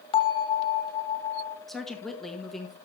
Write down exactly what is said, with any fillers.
Sergeant Whitley, moving